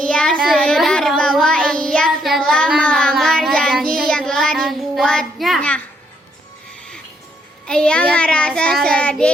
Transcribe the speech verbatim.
Ia sadar bahwa ia telah melanggar janji yang telah dibuatnya. Ia merasa sedih